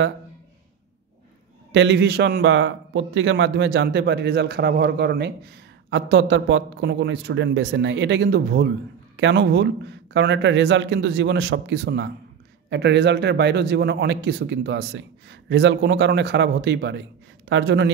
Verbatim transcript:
Television বা পত্রিকার মাধ্যমে জানতে পারি রেজাল্ট খারাপ হওয়ার কারণে আত্মহত্যার পথ কোনো কোনো স্টুডেন্ট বেছে নেয়। এটা কিন্তু ভুল। কেন ভুল? কারণ একটা রেজাল্ট কিন্তু জীবনে সব কিছু না। একটা রেজাল্টের বাইরেও জীবনে অনেক কিছু কিন্তু আছে। রেজাল্ট কোনো কারণে খারাপ হতেই পারে। তার জন্য